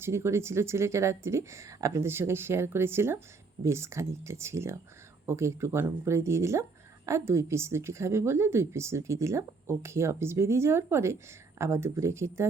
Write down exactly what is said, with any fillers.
চুরি করেছিল ছেলেটা রাত্রি আপনাদের সঙ্গে শেয়ার করেছিলাম, বেশ খানিকটা ছিল। ওকে একটু গরম করে দিয়ে দিলাম, আর দুই পিস রুটি খাবে বলে দুই পিস রুটি দিলাম। ও খেয়ে অফিস বেরিয়ে যাওয়ার পরে আবার দুপুরে খেতে